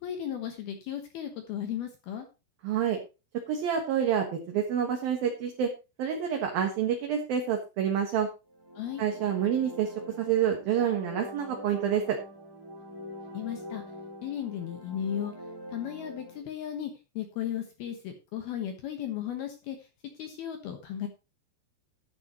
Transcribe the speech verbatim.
トイレの場所で気をつけることはありますか？はい。食事やトイレは別々の場所に設置して、それぞれが安心できるスペースを作りましょう。はい。最初は無理に接触させず、徐々に慣らすのがポイントです。ありました。リビングに犬用、棚や別部屋に猫用スペース、ご飯やトイレも離して設置しようと考え